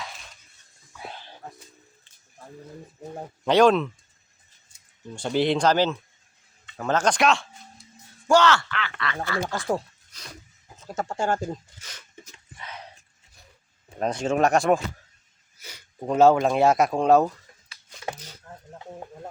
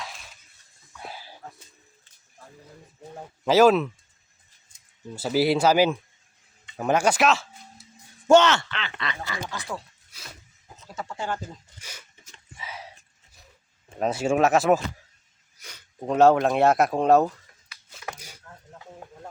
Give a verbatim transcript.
Ngayon, sabihin sa amin na malakas ka. Wah! Ah, ah, ah, malakas to. Kita patay natin. Wala na sigurong lakas mo. Kung law, lang yaka kung law.